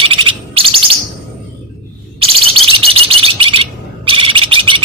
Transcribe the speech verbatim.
(no speech)